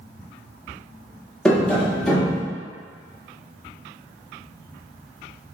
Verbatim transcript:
(no speech)